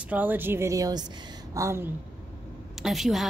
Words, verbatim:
astrology videos. Um, if you have